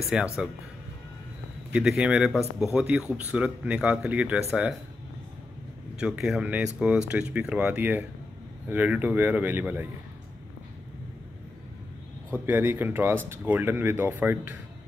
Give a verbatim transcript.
कैसे हैं आप सब। ये देखिए मेरे पास बहुत ही खूबसूरत निकाह के लिए ड्रेस आया है जो कि हमने इसको स्टिच भी करवा दिया है, रेडी टू वेयर अवेलेबल है। ये बहुत प्यारी contrast golden with of white